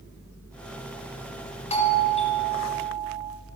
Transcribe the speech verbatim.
(no speech)